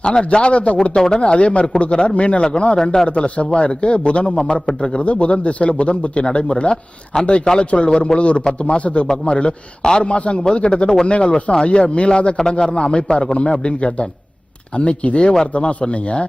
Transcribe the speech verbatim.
ஆனால் ஜாதகத்தை கொடுத்த உடனே அதே மாதிரி கொடுக்குறார். மீன லக்னம், ரெண்டாம் இடத்துல செவ்வாய் இருக்கு, புதனும் அமரப்பட்டிருக்கிறது. புதன் திசையில் புதன் புத்தி நடைமுறையில் அன்றைய காலச்சூழல் வரும்பொழுது ஒரு பத்து மாசத்துக்கு பக்கமா இருக்கு, ஆறு மாசங்கும் போது கிட்டத்தட்ட ஒன்னே கால் வருஷம் ஐயா மீளாத கடன்காரன அமைப்பா இருக்கணுமே அப்படின்னு கேட்டான். அன்னைக்கு இதே வார்த்தை தான் சொன்னீங்க.